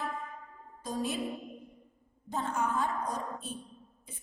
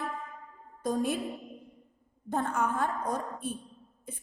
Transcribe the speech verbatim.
तो निर, धन आहार और ई।